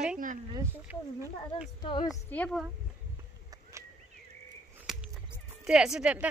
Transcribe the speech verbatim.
Det er altså den, der